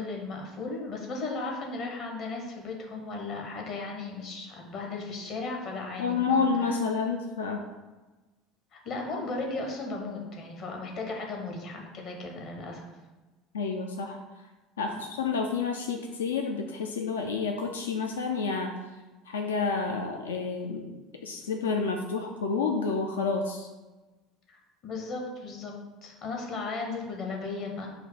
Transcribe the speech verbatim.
للمقفول، بس مثلًا لو عارفة إني رايحة عند ناس في بيتهم والّا حاجة يعني مش هاتبهدل في الشارع، فلأ عادي ممكن مول مثلًا ف لأ مول ب رجلي أصلًا باموت يعني، فابقى محتاجة حاجة مريحة كده، كده للأسف. أيوه صح. لأ خصوصًا لو في مشي كتير بتحسي اللي هو إيه، يا كوتشي مثلًا يا حاجة آمم slipper مفتوح خروج وخلاص. بالضبط، بالضبط. أنا أصلًا عليّا أنزل بجلابية ف